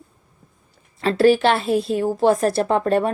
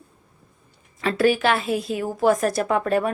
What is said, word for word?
trick आहे ही उपवासाच्या पापड्या बन